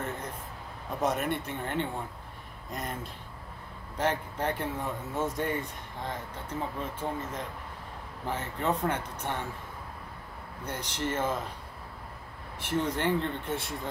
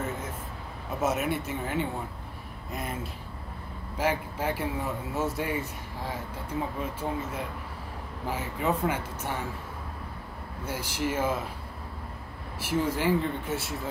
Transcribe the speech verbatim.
if about anything or anyone. And back back in, the, in those days, I, I think my brother told me that my girlfriend at the time, that she uh, she was angry because she's like,